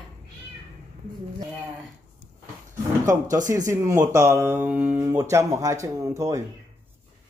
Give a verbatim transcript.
Không, cháu xin xin một tờ một trăm hoặc hai triệu thôi.